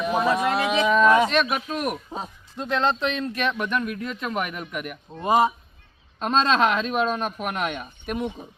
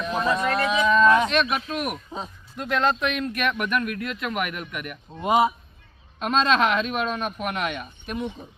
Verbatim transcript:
એ ગટુ તું પેલા તો એમ કે બધા વિડીયો ચમ વાયરલ કર્યા વાહ અમારા હારી વાળાના ફોન આયા તે હું કરું